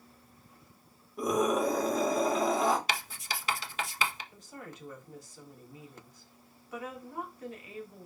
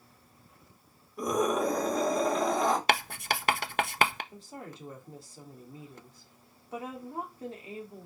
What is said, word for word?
I'm sorry to have missed so many meetings, but I've not been able